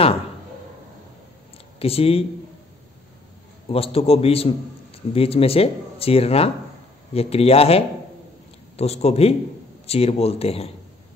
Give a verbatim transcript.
किसी वस्तु को बीच बीच में से चीरना यह क्रिया है तो उसको भी चीर बोलते हैं।